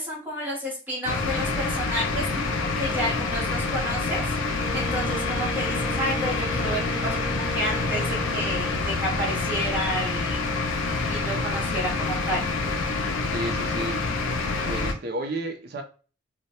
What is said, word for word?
Son como los spin-offs de los personajes que ya algunos los conoces, entonces como que dices, ay, no, yo quiero ver qué pasó como que antes de que, de que apareciera y, y lo conociera como tal. Sí, sí, sí. Este, oye, o sea,